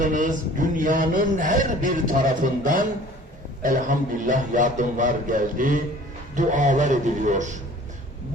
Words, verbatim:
Dünyanın her bir tarafından elhamdülillah yardımlar geldi, dualar ediliyor.